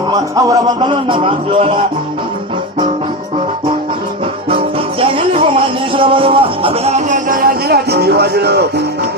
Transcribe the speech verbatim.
Ahora mandalo na kanjoya. Jangan lupa mandi selama lama. Abang aja saya jelas di bawah dulu.